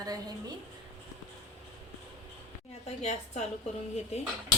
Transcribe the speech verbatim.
आहे मी आता गॅस चालू करून घेते.